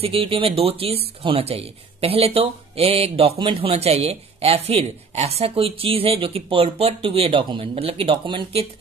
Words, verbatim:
Security में दो चीज होना चाहिए। पहले तो एक डॉक्यूमेंट होना चाहिए या फिर ऐसा कोई चीज है जो कि purpose to be a document, मतलब कि डॉक्यूमेंट के